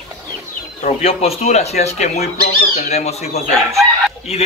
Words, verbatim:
Rompió postura, así es que muy pronto tendremos hijos de ellos. Y de